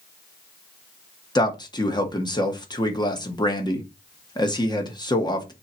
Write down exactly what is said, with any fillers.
stopped to help himself to a glass of brandy, as he had so often